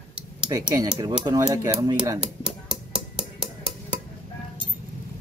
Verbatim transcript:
pequeña, que el hueco no vaya a quedar muy grande.